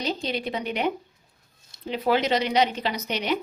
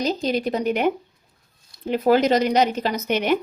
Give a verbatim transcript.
ಇಲ್ಲಿ ಈ ರೀತಿ ಬಂದಿದೆ. ಇಲ್ಲಿ ಫೋಲ್ಡ್ ಇರೋದ್ರಿಂದ ಆ ರೀತಿ ಕಾಣಿಸ್ತಾ ಇದೆ.